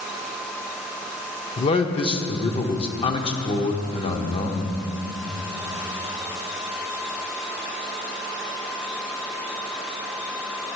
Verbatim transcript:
Below this, the river was unexplored and unknown.